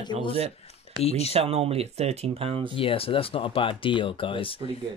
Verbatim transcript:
That was it. Each. Retail normally at thirteen pounds. Yeah, so that's not a bad deal, guys. That's pretty good.